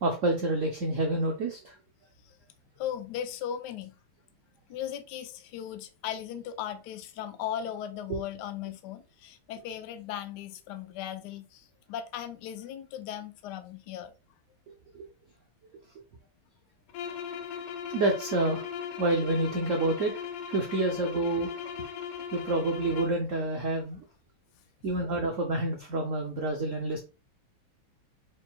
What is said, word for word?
of cultural exchange. Have you noticed? Oh, there's so many. Music is huge. I listen to artists from all over the world on my phone. My favorite band is from Brazil, but I'm listening to them from here. That's uh, wild when you think about it. fifty years ago, you probably wouldn't uh, have even heard of a band from um, Brazil unless